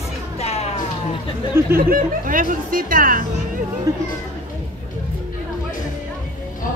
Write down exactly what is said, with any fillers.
Fuxita. Hola, Fuxita.